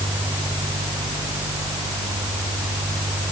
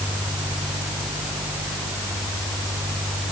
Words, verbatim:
(no speech)